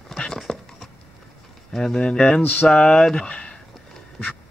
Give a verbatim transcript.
And then inside